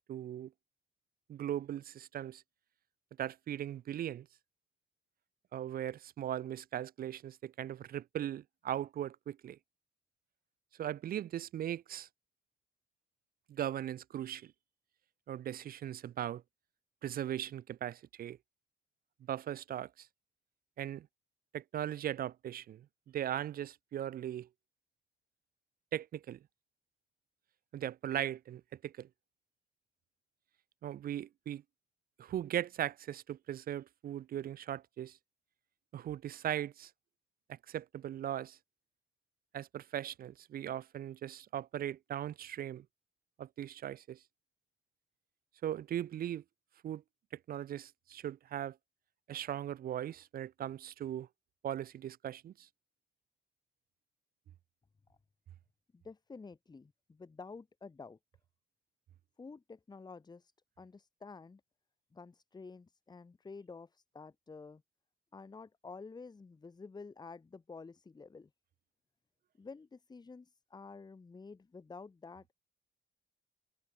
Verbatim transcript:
to global systems that are feeding billions, uh, where small miscalculations they kind of ripple outward quickly. So I believe this makes governance crucial. You know, decisions about preservation capacity, buffer stocks, and technology adaptation they aren't just purely technical; they're polite and ethical. You know, we we who gets access to preserved food during shortages, who decides acceptable laws. As professionals, we often just operate downstream of these choices. So, do you believe food technologists should have a stronger voice when it comes to policy discussions? Definitely, without a doubt. Food technologists understand constraints and trade offs that uh, are not always visible at the policy level. When decisions are made without that